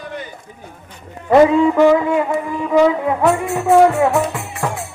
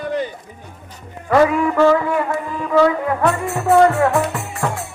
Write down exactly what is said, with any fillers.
Hari বল Hari বল Hari বল Hari